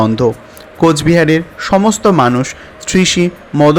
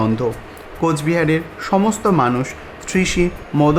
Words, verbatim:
বন্ধ। কোচবিহারের সমস্ত মানুষ শ্রী শ্রী মদন